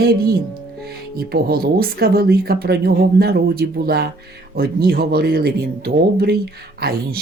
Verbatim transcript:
він. І поголоска велика про нього в народі була. Одні говорили, він добрий, а інші